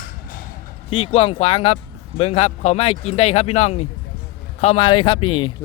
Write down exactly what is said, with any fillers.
ที่กว้างขวางครับเบิ่งครับเขาไม่กินได้ครับพี่น้องนี่เข้ามาเลยครับนี่